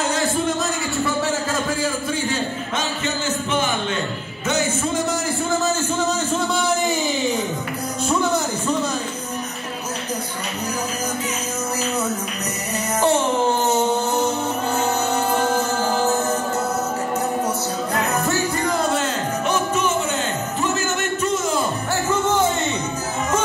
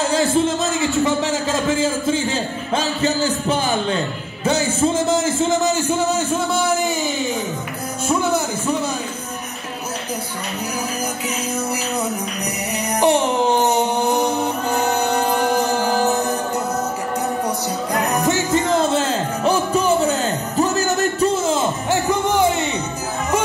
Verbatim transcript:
Dai sulle mani che ci fa bene anche la periartrite, anche alle spalle. Dai sulle mani, sulle mani, sulle mani, sulle mani. Sulle mani, sulle mani. Oh! ventinove ottobre duemilaventuno, ecco voi!